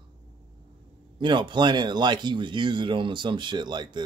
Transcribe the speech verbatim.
you know, planning it like he was using them and some shit like this.